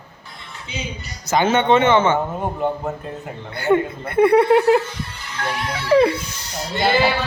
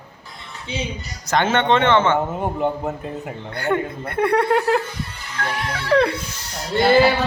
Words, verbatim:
सांग ना कोण आहे मामा. ब्लॉग बंद करायला सांगला.